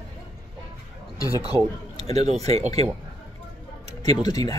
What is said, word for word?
there's a code, and then they'll say, okay, well, table thirteen